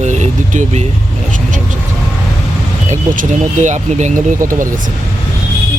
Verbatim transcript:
দ্বিতীয় বিয়ে, সংসার চলছে। এক বছরের মধ্যে আপনি বেঙ্গালুরু কতবার গেছেন?